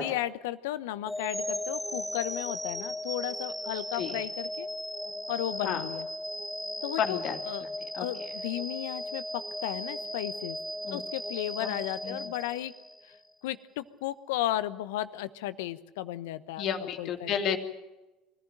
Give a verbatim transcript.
हल्दी ऐड करते हो, नमक ऐड करते हो, कुकर में होता है ना, थोड़ा-सा हल्का जी। फ्राई करके और वो बना हाँ, लिया। तो वो जो बन अ जाती है, अ, ओके। धीमी आँच में पकता है ना स्पाइसेस, तो हुँ, उसके फ्लेवर आ जाते ओके। हैं और बड़ा ही क्विक टू कुक और बहुत अच्छा टेस्ट का बन जाता है आपका यम्मी कोई टू करी। डिलीशियस।